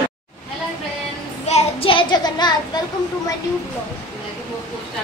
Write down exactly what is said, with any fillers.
Hello friends, Jai Jagannath, welcome to my new blog.